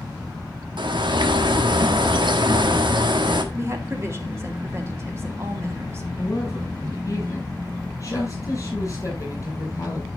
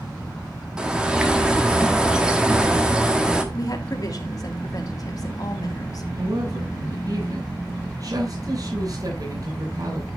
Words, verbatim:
We had provisions and preventatives in all manners. However, even just as she was stepping into her college